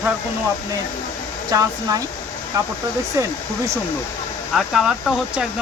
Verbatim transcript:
ওঠার কোনো আপনি চান্স নাই। কাপড়টা দেখছেন খুবই সুন্দর, আর কালারটা হচ্ছে একদম